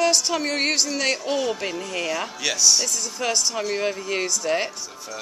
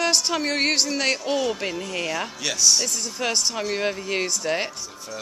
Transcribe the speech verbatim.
First time you're using the orb in here? Yes. This is the first time you've ever used it? It's the first